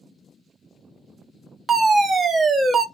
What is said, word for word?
(no speech)